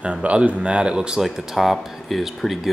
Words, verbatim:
Um, but other than that, it looks like the top is pretty good.